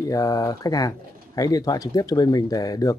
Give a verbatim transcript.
uh, khách hàng hãy điện thoại trực tiếp cho bên mình để được